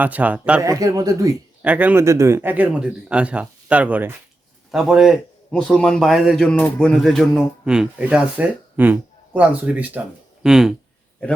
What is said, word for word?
আচ্ছা, তারপর একের মধ্যে দুই, একের মধ্যে দুই, একের মধ্যে দুই। আচ্ছা, তারপরে তারপরে মুসলমান ভাইদের জন্য, বোনদের জন্য এটা আছে কোরআন শরীফ স্টান। হুম